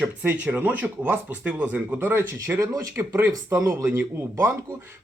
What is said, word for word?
щоб цей череночок у вас пустив лозинку. До речі, череночки при встановленні у банку